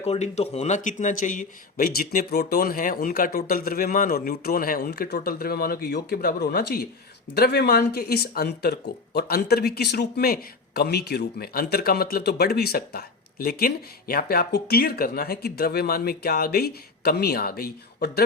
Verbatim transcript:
According तो होना कितना चाहिए भाई, जितने प्रोटॉन हैं उनका टोटल द्रव्यमान और न्यूट्रॉन हैं उनके टोटल द्रव्यमानों के योग के बराबर होना चाहिए। द्रव्यमान के इस अंतर को, और अंतर भी किस रूप में, कमी के रूप में। अंतर का मतलब तो बढ़ भी सकता है, लेकिन यहां पे आपको क्लियर करना है कि द्रव्यमान में क्या आ गई, कमी आ गई। और